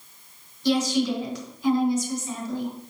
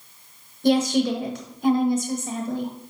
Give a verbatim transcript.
Yes, she did, and I miss her sadly.